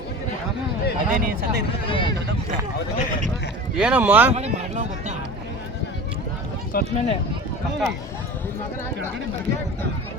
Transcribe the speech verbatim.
ಏನಮ್ಮ